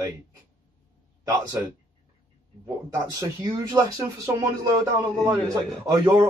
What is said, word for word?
Like, that's a what, that's a huge lesson for someone who's lower down on the line. Yeah. It's like, oh, you're